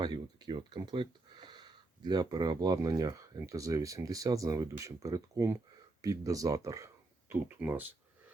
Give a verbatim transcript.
Отакий от комплект для переобладнання ем те зет вісімдесят з наведучим передком під дозатор. Тут у нас